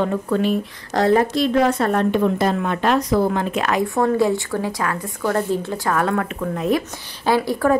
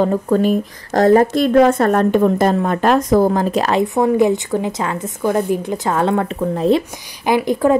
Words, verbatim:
కొనుక్కుని lucky dross అలాంటివి ఉంటాయి అన్నమాట. సో మనకి ఐఫోన్ గెలుచుకునే ఛాన్సెస్ కూడా దీంట్లో చాలా మట్టుకున్నాయి. అండ్ ఇక్కడ